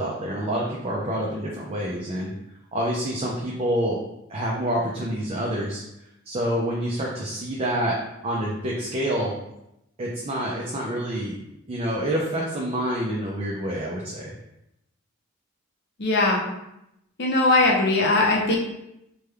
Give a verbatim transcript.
out there, and a lot of people are brought up in different ways. And obviously, some people have more opportunities than others. So when you start to see that on a big scale, it's not it's not really, you know, it affects the mind in a weird way, I would say. Yeah, you know, I agree. I, I think